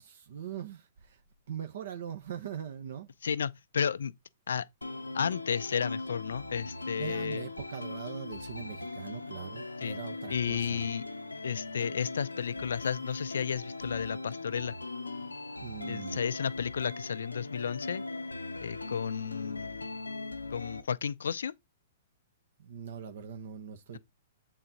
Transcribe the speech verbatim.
Uh, mejóralo, ¿no? Sí, no, pero a, antes era mejor, ¿no? Este... Era la época dorada del cine mexicano, claro. Sí. Era otra y cosa. Este, estas películas, no sé si hayas visto la de La Pastorela. Mm. Es, es una película que salió en dos mil once eh, con, con Joaquín Cosio. No, la verdad no, no estoy